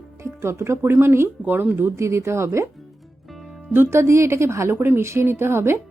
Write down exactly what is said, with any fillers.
ঠিক ততটা পরিমাণেই গরম দুধ দিয়ে দিতে হবে। দুধটা দিয়ে এটাকে ভালো করে মিশিয়ে নিতে হবে।